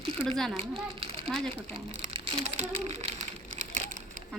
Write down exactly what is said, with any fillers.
तिकडं जाणार माझ्याकडं काय ना